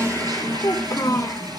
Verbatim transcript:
super.